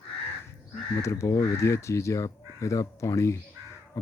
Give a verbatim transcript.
ਮਤਲਬ ਬਹੁਤ ਵਧੀਆ ਚੀਜ਼ ਆ। ਇਹਦਾ ਪਾਣੀ